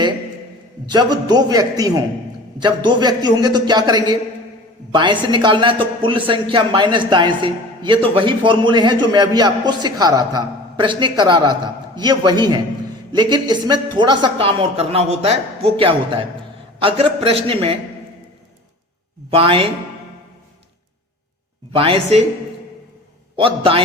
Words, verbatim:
जब दो व्यक्ति हों, जब दो व्यक्ति होंगे तो क्या करेंगे, बाएं से निकालना है तो कुल संख्या माइनस दाएं से। ये तो वही फॉर्मूले हैं जो मैं अभी आपको सिखा रहा था, प्रश्न करा रहा था, ये वही है। लेकिन इसमें थोड़ा सा काम और करना होता है। वो क्या होता है, अगर प्रश्न में बाएं बाएं से और दाएं